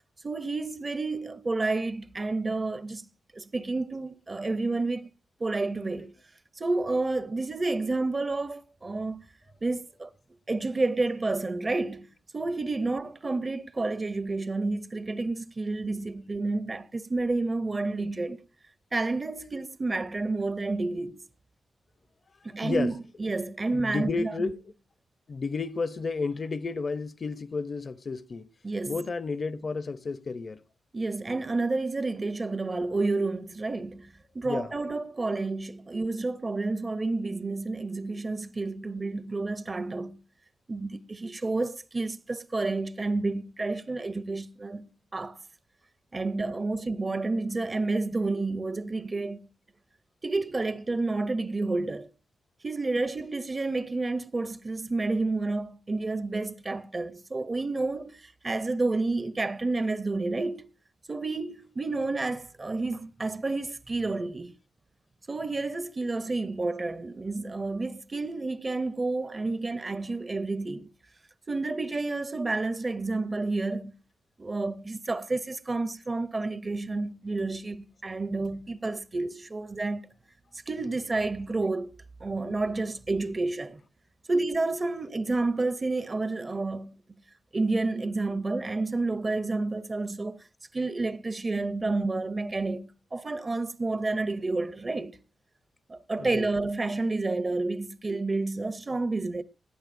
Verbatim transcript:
So he's very uh, polite and uh, just speaking to uh, everyone with polite way. So uh, this is an example of uh, this educated person, right? So he did not complete college education. His cricketing skill, discipline, and practice made him a world legend. Talent and skills mattered more than degrees. Yes, And yes, and man, degree yeah, degree equals to the entry ticket, while skills equals to the success key. Both yes. are needed for a success career. Yes, and another is a Ritesh Agrawal, Oyo Rooms, right? Dropped Yeah, out of college, used of problem solving, business and execution skills to build global startup. The- He shows skills plus courage can beat traditional educational paths. And uh, most important, it's a M S Dhoni, who was a cricket ticket collector, not a degree holder. His leadership, decision making, and sports skills made him one of India's best captains. So we know as a Dhoni, Captain M S Dhoni, right? So we we known as uh, his as per his skill only. So here is a skill also important. Means uh, with skill he can go and he can achieve everything. Sundar Pichai also balanced the example here. Uh, his successes comes from communication, leadership, and uh, people skills. Shows that skill decide growth, uh, not just education. So these are some examples in our uh, Indian example and some local examples also. Skilled electrician, plumber, mechanic often earns more than a degree holder, right? A right. tailor, fashion designer with skill builds a strong business.